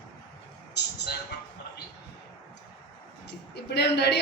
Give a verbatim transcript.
ఇప్పుడేం రెడీ